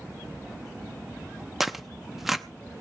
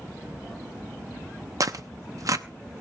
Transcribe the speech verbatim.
(no speech)